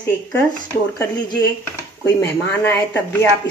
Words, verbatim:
सेक कर स्टोर कर लीजिए। कोई मेहमान आए तब भी आप